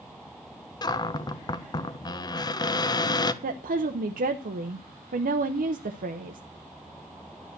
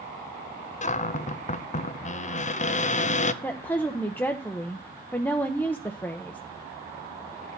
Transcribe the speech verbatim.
That puzzled me dreadfully, for no one used the phrase.